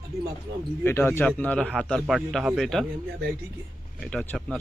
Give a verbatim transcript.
এটা হচ্ছে আপনার হাতার পাটটা হবে, এটা এটা হচ্ছে আপনার